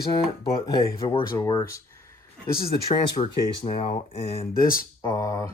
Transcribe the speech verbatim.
But hey, if it works, it works. This is the transfer case now, and this uh